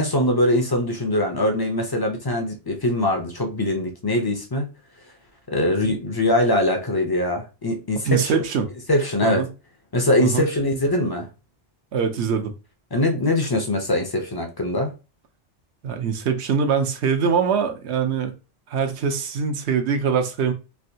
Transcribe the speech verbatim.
En sonunda böyle insanı düşündüren. Örneğin mesela bir tane di- film vardı çok bilindik. Neydi ismi? Ee, rü- rüya ile alakalıydı ya. In- Inception. Inception. Inception Hı evet. hı. Mesela Hı hı. Inception'ı izledin mi? Evet, izledim. Ya ne, ne düşünüyorsun mesela Inception hakkında? Ya Inception'ı ben sevdim ama yani herkesin sevdiği kadar sevmedim